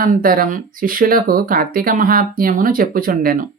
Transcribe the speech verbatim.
అనంతరం శిష్యులకు కార్తీక మహాత్మ్యమును చెప్పుచుండెను.